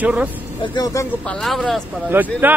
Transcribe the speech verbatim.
churros. Es que no tengo palabras para decirlo.